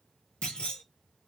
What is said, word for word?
(no speech)